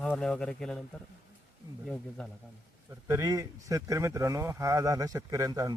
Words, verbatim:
फवारण्या वगैरे केल्यानंतर योग्य झाला काम. तर तरी शेतकरी मित्रांनो हा झाला शेतकऱ्यांचा अनुभव.